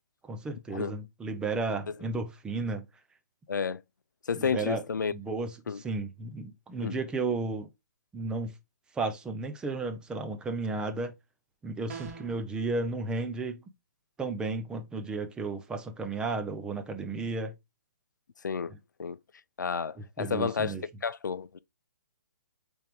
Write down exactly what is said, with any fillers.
Com certeza. Libera endorfina, É. Você sente isso libera também? boas. Hum, Sim, no hum. dia que eu não faço, nem que seja, sei lá, uma caminhada, eu sinto que meu dia não rende tão bem quanto no dia que eu faço uma caminhada ou vou na academia. Sim, sim. Ah, essa é a Percebo isso vantagem de ter mesmo. cachorro.